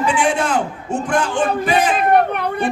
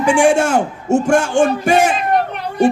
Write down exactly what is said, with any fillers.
Pineda, upra unti